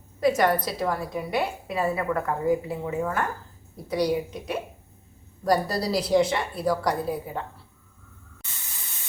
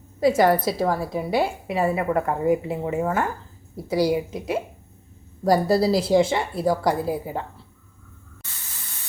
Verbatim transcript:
ഇത് ചതച്ചിട്ട് വന്നിട്ടുണ്ട്. പിന്നെ അതിൻ്റെ കൂടെ കറിവേപ്പിലയും കൂടി വേണം. ഇത്രയും ഇട്ടിട്ട് വെന്തതിന് ശേഷം ഇതൊക്കെ അതിലേക്ക് ഇടാം.